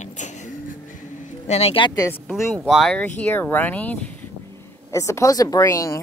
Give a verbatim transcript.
Then I got this blue wire here running. It's supposed to bring